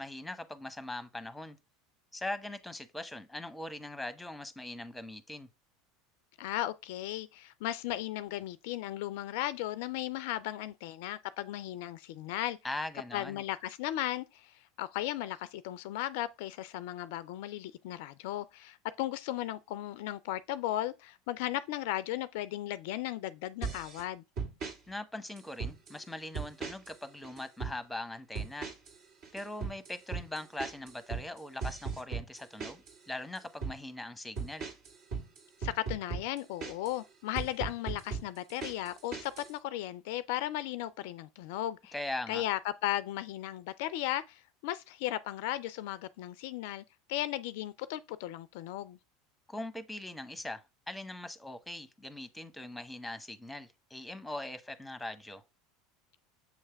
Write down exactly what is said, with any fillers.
mahina kapag masama ang panahon. Sa ganitong sitwasyon, anong uri ng radyo ang mas mainam gamitin? Ah, okay. Mas mainam gamitin ang lumang radyo na may mahabang antena kapag mahina ang signal. Ah, Kapag ganon. malakas naman, o kaya malakas itong sumagap kaysa sa mga bagong maliliit na radyo. At kung gusto mo ng, kum- ng portable, maghanap ng radyo na pwedeng lagyan ng dagdag na kawad. Napansin ko rin, mas malinaw ang tunog kapag luma at mahaba ang antena. Pero may epekto rin ba ang klase ng baterya o lakas ng kuryente sa tunog? Lalo na kapag mahina ang signal. Sa katunayan, oo, mahalaga ang malakas na baterya o sapat na kuryente para malinaw pa rin ang tunog. Kaya nga, Kaya kapag mahina ang baterya, mas hirap ang radyo sumagap ng signal, kaya nagiging putol-putol ang tunog. kung pipili ng isa, alin ang mas okay gamitin tuwing mahina ang signal? A M o F M ng radyo?